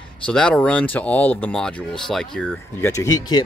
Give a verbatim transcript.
So that'll run to all of the modules, like your, you got your heat kit